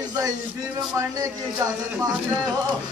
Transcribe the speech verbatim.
सही भी में मरने की इजाजत मांग रहे हो।